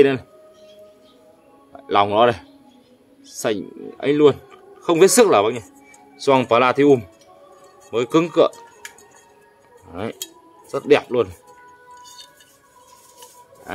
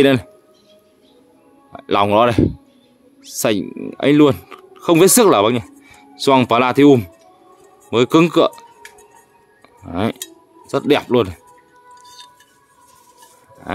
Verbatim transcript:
đây này. Lòng nó này sành ấy luôn, không vết xước nào bác nhỉ. Xoang Platinum mới cứng cựa. Đấy, rất đẹp luôn. Đấy.